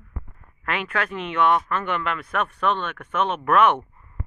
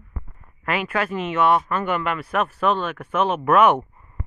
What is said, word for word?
I ain't trusting you, y'all. I'm going by myself, solo like a solo bro.